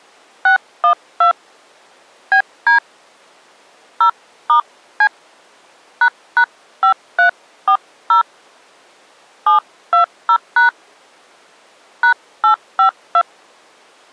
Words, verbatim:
(no speech)